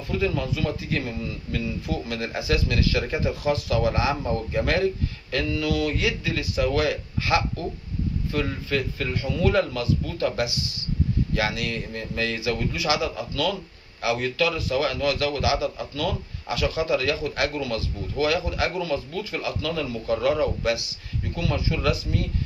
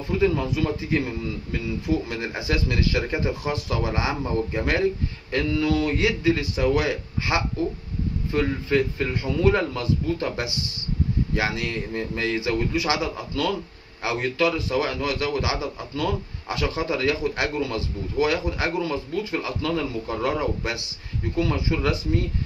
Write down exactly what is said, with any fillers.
المفروض المنظومه تيجي من من فوق من الاساس من الشركات الخاصه والعامه والجمارك، انه يدي للسواق حقه في في الحموله المظبوطه، بس يعني ما يزودلوش عدد اطنان او يضطر السواق ان هو يزود عدد اطنان عشان خاطر ياخد اجره مظبوط. هو ياخد اجره مظبوط في الاطنان المقرره وبس، يكون منشور رسمي